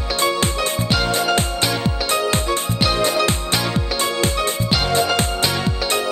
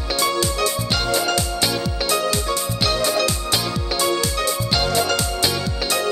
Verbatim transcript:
(no speech)